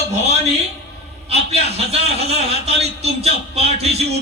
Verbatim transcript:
भवानी आपल्या हजार हजार हाताने तुमच्या पाठीशी